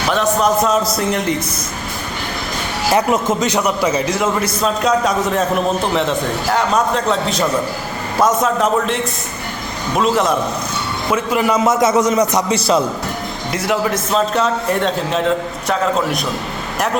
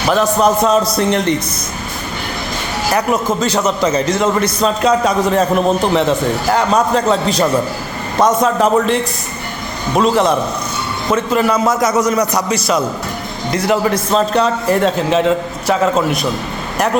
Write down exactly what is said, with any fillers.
Bajaj Pulsar single disc এক লক্ষ বিশ হাজার টাকায় ডিজিটাল প্লেট স্মার্ট কার্ড, কাগজের এখনও পর্যন্ত ম্যাচ আছে, মাত্র এক লাখ বিশ হাজার। Pulsar double disc blue colour, ফরিদপুরের নাম্বার, কাগজের ম্যাচ ছাব্বিশ সাল, ডিজিটাল প্লেট স্মার্ট কার্ড। এই দেখেন গাড়িটার চাকার কন্ডিশন, এক